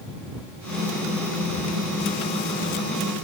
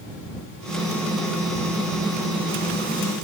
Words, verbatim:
(no speech)